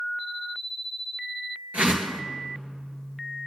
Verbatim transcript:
(no speech)